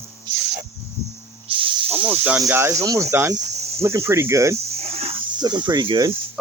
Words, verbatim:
Almost done, guys. Almost done. Looking pretty good. It's looking pretty good.